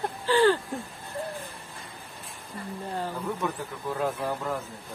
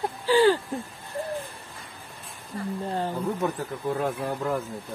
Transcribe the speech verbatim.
Да. А выбор-то какой разнообразный.